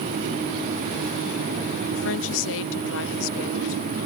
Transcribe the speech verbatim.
French essayed to drive his boat.